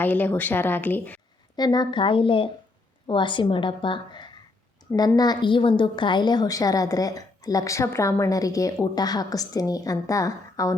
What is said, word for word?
ಕಾಯಿಲೆ ಹುಷಾರಾಗಲಿ, ನನ್ನ ಕಾಯಿಲೆ ವಾಸಿ ಮಾಡಪ್ಪ. ನನ್ನ ಈ ಒಂದು ಕಾಯಿಲೆ ಹುಷಾರಾದರೆ ಲಕ್ಷ ಬ್ರಾಹ್ಮಣರಿಗೆ ಊಟ ಹಾಕಿಸ್ತೀನಿ ಅಂತ ಅವನು